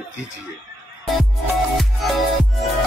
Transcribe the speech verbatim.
कीजिए।